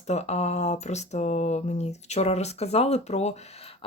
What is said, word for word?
а просто мені вчора розказали про